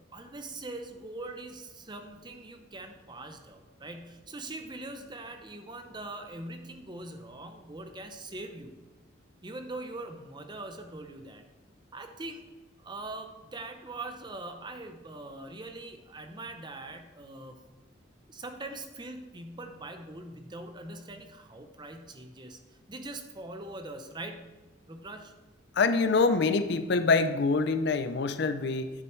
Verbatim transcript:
always says gold is something you can pass down, right? So she believes that even the everything goes wrong, gold can save you, even though your mother also told you that. I think uh, that was uh, I uh, really admire that. Uh, sometimes feel people buy gold without understanding how price changes. They just follow others, right, Rukraj? And you know, many people buy gold in an emotional way.